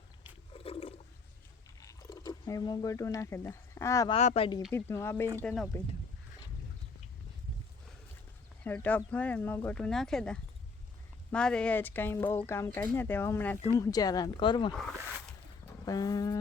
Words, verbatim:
એ મોગોટું નાખે દા આ આ પાડી પીધું આ બે તો ન પીધું હવે ટપ ભરે ને મોગોટું નાખે દા મારે એ જ કંઈ બહુ કામકાજ નથી હમણાં ધૂમ જારાન કરવા પણ